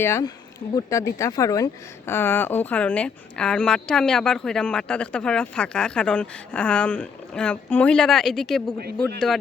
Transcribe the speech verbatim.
বুটটা দিতে পারেন ও কারণে। আর মাঠটা আমি আবার কইরাম মাঠটা দেখতে পারা ফাঁকা, কারণ মহিলারা এদিকে বুট দেওয়ার